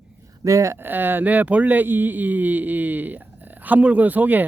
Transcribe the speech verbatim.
네, 에, 내 본래 이, 이, 이 한 물건 속에